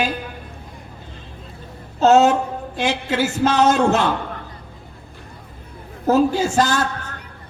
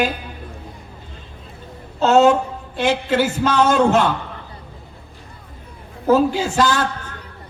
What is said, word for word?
और एक करिश्मा और हुआ, उनके साथ